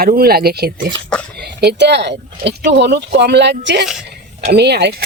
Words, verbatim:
দারুণ লাগে খেতে। এতে একটু হলুদ কম লাগছে, আমি আরেকটু